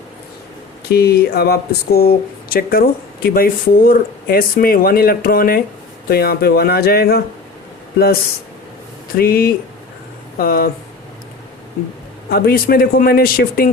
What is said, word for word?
कि अब आप इसको चेक करो कि भाई फोर एस में वन इलेक्ट्रॉन है तो यहाँ पे वन आ जाएगा, प्लस थ्री। अब इसमें देखो मैंने शिफ्टिंग